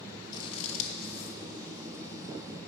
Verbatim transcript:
(no speech)